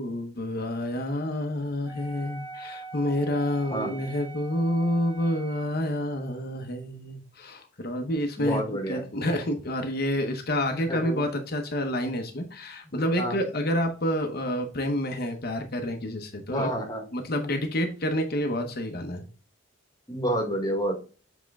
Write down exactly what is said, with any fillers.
महबूब आया है, मेरा हाँ, महबूब आया है। फिर और भी इसमें बहुत बढ़िया। क्या और ये इसका आगे का भी बहुत अच्छा-अच्छा लाइन है इसमें। मतलब एक हाँ, अगर आप अ, प्रेम में हैं, प्यार कर रहे हैं किसी से तो हाँ, हाँ, हाँ। मतलब डेडिकेट करने के लिए बहुत सही गाना है। बहुत बढ़िया, बहुत।